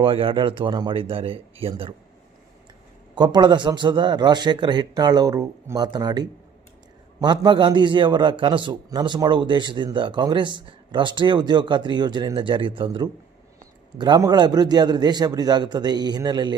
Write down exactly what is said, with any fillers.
ಪರವಾಗಿ ಆಡಳಿತವನ್ನು ಮಾಡಿದ್ದಾರೆ ಎಂದರು. ಕೊಪ್ಪಳದ ಸಂಸದ ರಾಜಶೇಖರ ಹಿಟ್ನಾಳ್ ಅವರು ಮಾತನಾಡಿ, ಮಹಾತ್ಮ ಗಾಂಧೀಜಿಯವರ ಕನಸು ನನಸು ಮಾಡುವ ಉದ್ದೇಶದಿಂದ ಕಾಂಗ್ರೆಸ್ ರಾಷ್ಟ್ರೀಯ ಉದ್ಯೋಗ ಖಾತ್ರಿ ಯೋಜನೆಯನ್ನು ಜಾರಿಗೆ ತಂದರು. ಗ್ರಾಮಗಳ ಅಭಿವೃದ್ಧಿಯಾದರೆ ದೇಶ ಅಭಿವೃದ್ಧಿ ಆಗುತ್ತದೆ. ಈ ಹಿನ್ನೆಲೆಯಲ್ಲಿ